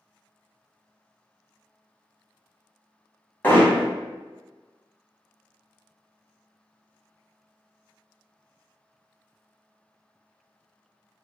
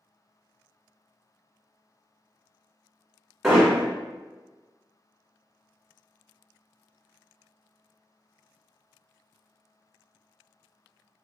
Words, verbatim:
(no speech)